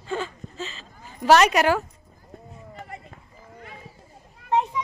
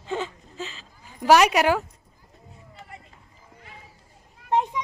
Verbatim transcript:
Bye करो।